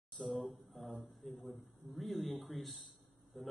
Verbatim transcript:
So uh, it would really increase